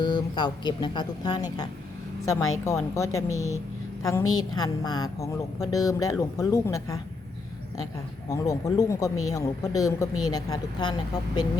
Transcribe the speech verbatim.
เดิมเก่าเก็บนะคะทุกท่านเนี่ยค่ะสมัยก่อนก็จะมีทั้งมีดหั่นหมากของหลวงพ่อเดิมและหลวงพ่อลุ่งนะคะนะคะของหลวงพ่อลุ่งก็มีของหลวงพ่อเดิมก็มีนะคะทุกท่านนะเขาเป็นมีด